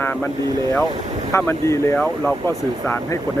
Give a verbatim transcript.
มันดีแล้วถ้ามันดีแล้วเราก็สื่อสารให้คน